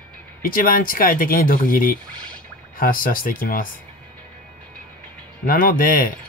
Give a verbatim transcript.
一番近い敵に毒斬り発射していきます。なので、